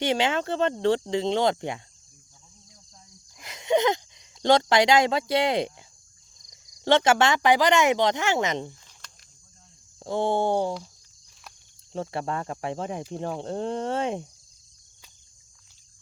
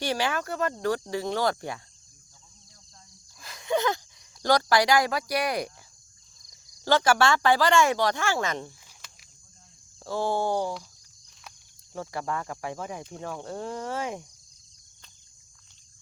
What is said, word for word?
พี่แม่เขาคือว่าดุดดึงโลดเพียรถไปได้บ่เจ้รถกระบะไปบ่ได้บ่ทางนั่นโอ้รถกระบะกับไปบ่ได้พี่น้องเอ้ย